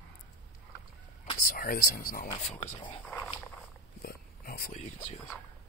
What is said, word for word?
Sorry, this thing does not want to focus at all, but hopefully you can see this.